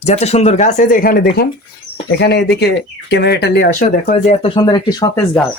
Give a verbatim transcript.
যত সুন্দর গাছ, এই যে এখানে দেখুন, এখানে এদিকে ক্যামেরাটা নিয়ে আসো, দেখো যে এত সুন্দর একটি সতেজ গাছ,